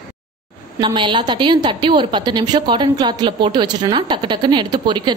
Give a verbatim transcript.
நம்ம எல்லா தட்டையும் தட்டி ஒரு பத்து நிமிஷம் காட்டன் கிளாத்ல போட்டு வச்சிட்டோம்னா டக்கு டக்குன்னு எடுத்து பொரிக்க